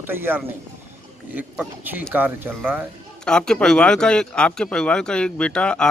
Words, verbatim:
तैयार नहीं, एक पक्षी कार्य चल रहा है। आपके परिवार का एक आपके परिवार का एक बेटा